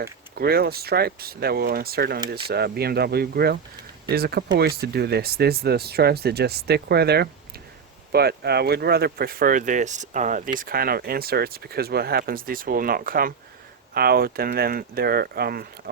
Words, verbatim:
grill stripes that we'll insert on this uh, B M W grill. There's a couple ways to do this. There's the stripes that just stick right there, but uh, we'd rather prefer this uh, these kind of inserts, because what happens, these will not come out, and then they're um,